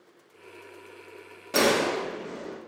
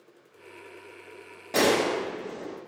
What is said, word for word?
(no speech)